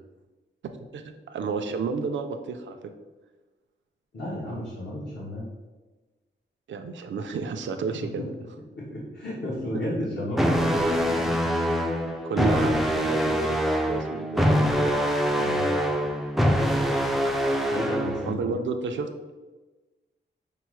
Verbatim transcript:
ما هو الشمام ده نوع بطيخ على فكرة. لا يا عم، الشمام ده شمام. يعني شمام يا أصل هتقولش كده. بس بجد الشمام ده شمام. كل لا لا، بس انت المهم برضه انت شفت